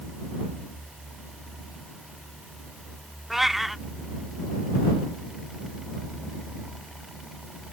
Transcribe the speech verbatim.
(no speech)